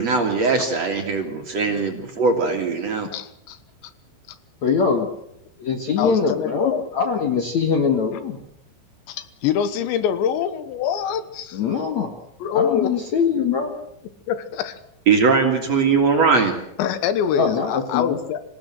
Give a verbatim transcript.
Now when you asked that, I didn't hear him say anything before, but I hear you now. But yo, is he in the room? I don't even see him in the room. You don't see me in the room? What? No, bro. I don't even see you, bro. He's right in between you and Ryan. Anyway, oh, no, I, I was